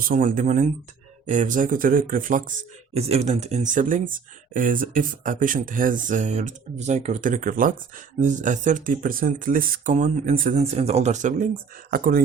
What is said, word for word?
Autosomal dominant uh, psychoteric reflux is evident in siblings. Is if a patient has uh, psychoteric reflux, this is a thirty percent less common incidence in the older siblings, according